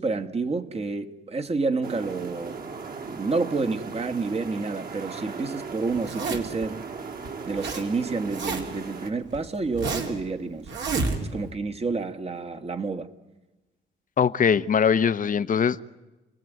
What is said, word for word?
súper antiguo que eso ya nunca lo... No lo pude ni jugar, ni ver, ni nada, pero si empiezas por uno, si quieres ser de los que inician desde, desde el primer paso, yo, yo te diría Demon's Souls. Es como que inició la, la, la moda. Ok, maravilloso. Y entonces,